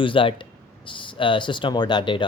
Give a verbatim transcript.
use that uh, system or that data.